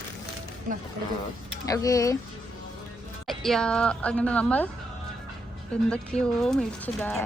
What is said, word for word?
Okay അങ്ങനെ നമ്മൾ എന്തൊക്കെയോ മേടിച്ചു.